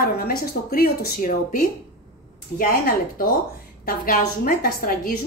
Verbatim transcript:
μέσα στο κρύο το σιρόπι για ένα λεπτό, τα βγάζουμε, τα στραγγίζουμε